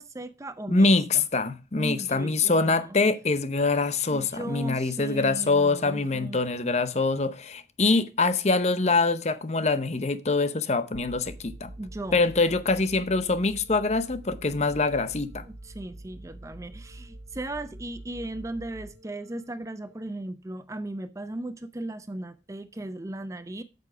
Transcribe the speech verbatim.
seca o mixta? Mixta, mixta. Mi zona T es grasosa. Mi Yo nariz es grasosa, mi mentón sé. es grasoso. Y hacia los lados, ya como las mejillas y todo eso, se va poniendo sequita. Pero Yo. entonces yo casi siempre uso mixto a grasa porque es más la grasita. Sí, sí, yo también. Sebas, y, y en donde ves que es esta grasa, por ejemplo, a mí me pasa mucho que la zona T, que es la nariz,